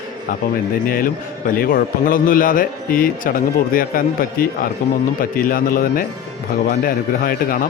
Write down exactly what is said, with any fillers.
അപ്പം എന്തുതന്നെയായാലും വലിയ കുഴപ്പങ്ങളൊന്നുമില്ലാതെ ഈ ചടങ്ങ് പൂർത്തിയാക്കാൻ പറ്റി. ആർക്കും ഒന്നും പറ്റിയില്ല എന്നുള്ളത് തന്നെ ഭഗവാന്റെ അനുഗ്രഹമായിട്ട് കാണാം.